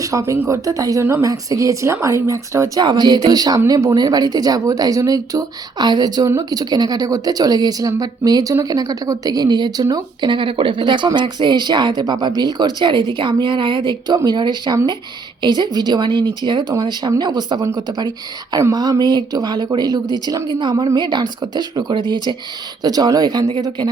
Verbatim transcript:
Shopping করতে, তাই জন্য ম্যাক্সে গিয়েছিলাম। আর এই ম্যাক্সটা হচ্ছে আবার যেহেতু সামনে বোনের বাড়িতে যাব, তাই জন্য একটু আয়ের জন্য কিছু কেনাকাটা করতে চলে গিয়েছিলাম। বাট মেয়ের জন্য কেনাকাটা করতে গিয়ে নিজের জন্য কেনাকাটা করে ফেলে। দেখো ম্যাক্সে এসে আয়াতের পাপা বিল করছে, আর এদিকে আমি আর আয়াত একটু মিররের সামনে এই যে ভিডিও বানিয়ে নিচ্ছি, যাতে তোমাদের সামনে উপস্থাপন করতে পারি। আর মা মেয়ে একটু ভালো করেই লুক দিচ্ছিলাম, কিন্তু আমার মেয়ে ডান্স করতে শুরু করে দিয়েছে। তো চলো এখান থেকে তো কেনা